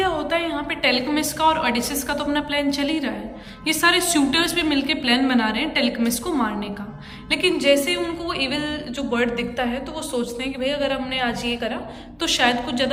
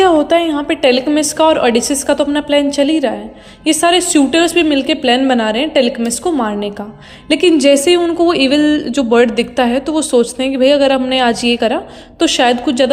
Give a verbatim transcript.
क्या होता है यहाँ पे टेलेकमेस का और ओडेसिस का तो अपना प्लान चल ही रहा है, ये सारे सूटर्स भी मिलके प्लान बना रहे हैं टेलेकमेस को मारने का। लेकिन जैसे ही उनको वो इविल जो बर्ड दिखता है तो वो सोचते हैं कि भाई अगर हमने आज ये करा तो शायद कुछ ज़्यादा